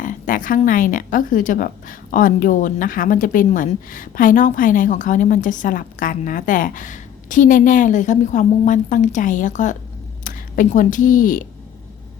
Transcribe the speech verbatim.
แต่ข้างในเนี่ยก็คือจะแบบอ่อนโยนนะคะมันจะเป็นเหมือนภายนอกภายในของเขาเนี่ยมันจะสลับกันนะแต่ที่แน่ๆเลยเขามีความมุ่งมั่นตั้งใจแล้วก็เป็นคนที่